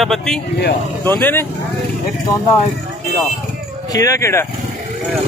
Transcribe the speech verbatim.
बत्ती दोंदे ने एक दोंदा एक खीरा खीरा केड़ा